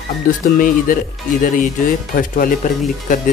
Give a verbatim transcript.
अब दोस्तों मैं इधर इधर ये जो है फर्स्ट वाले पर क्लिक कर देता